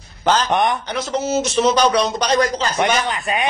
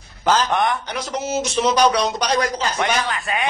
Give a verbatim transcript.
Pa? Ha? Ano sa bang gusto mo pa? Brown ko pa kay white ko klase? White klase?